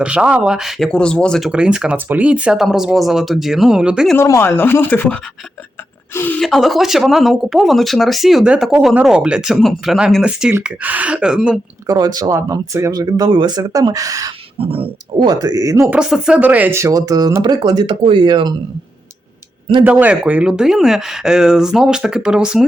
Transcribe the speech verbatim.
держава, яку розвозить українська нацполіція, там розвозила тоді. Ну, людині нормально, ну, типу... Але хоче вона на окуповану чи на Росію, де такого не роблять. Ну, принаймні настільки. Ну, коротше, ладно, це я вже віддалилася від теми. От, ну, просто це, до речі, от, на прикладі такої недалекої людини, знову ж таки переосмислює